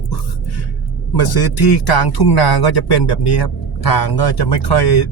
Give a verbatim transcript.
มาซื้อที่กลางทุ่งนาก็จะเป็นแบบนี้ครับทางก็จะไม่ค่อย